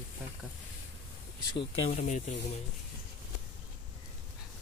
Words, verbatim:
का। इसको कैमरा मेरी तरफ घुमाएं।